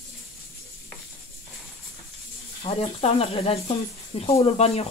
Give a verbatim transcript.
هاني قطعنا، نرجع لكم نحولوا البانيو